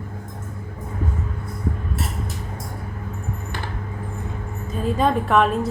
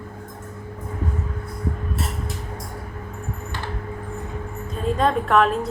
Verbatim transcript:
தெரியுதா? அப்படி காலிஞ்சு